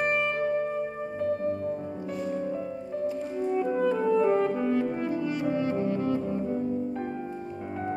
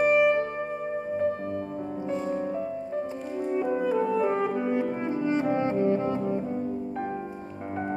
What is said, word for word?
(no speech)